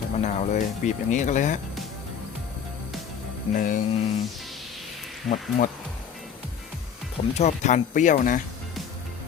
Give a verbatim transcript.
มะนาวเลยบีบอย่างนี้กันเลยฮะหนึ่งหมดหมดผมชอบทานเปรี้ยวนะ